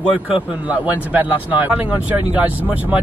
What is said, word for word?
Woke up and like went to bed last night. Planning on showing you guys as much of my